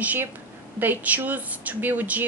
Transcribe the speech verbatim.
relationship, they choose to be with you